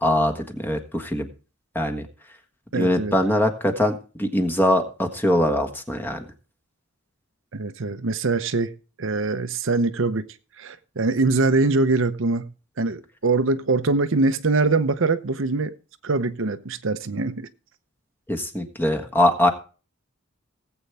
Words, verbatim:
Aa dedim evet bu film. Yani Evet, evet. yönetmenler hakikaten bir imza atıyorlar altına yani. Evet, evet. Mesela şey e, Stanley Kubrick. Yani imza deyince o geliyor aklıma. Yani orada ortamdaki nesnelerden bakarak bu filmi Kubrick yönetmiş dersin yani. Kesinlikle. A-